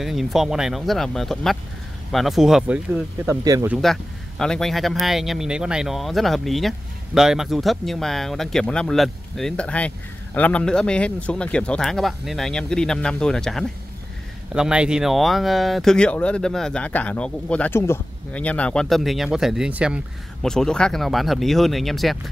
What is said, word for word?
Nhìn form con này nó cũng rất là thuận mắt và nó phù hợp với cái, cái tầm tiền của chúng ta. À, loanh quanh hai trăm hai mươi anh em mình thấy con này nó rất là hợp lý nhé. Đời mặc dù thấp nhưng mà đăng kiểm một năm một lần đến tận hai năm năm nữa mới hết xuống đăng kiểm sáu tháng các bạn, nên là anh em cứ đi năm năm thôi là chán đấy. Dòng này thì nó thương hiệu nữa, đâm ra giá cả nó cũng có giá chung rồi. Anh em nào quan tâm thì anh em có thể đi xem một số chỗ khác nó bán hợp lý hơn thì anh em xem.